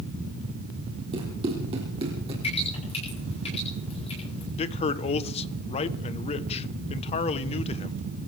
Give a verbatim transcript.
Dick heard oaths ripe and rich, entirely new to him.